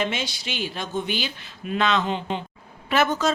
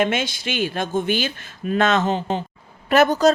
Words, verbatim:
में श्री रघुवीर ना हो। प्रभु कर